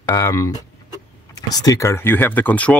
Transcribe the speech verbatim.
um, sticker. You have the control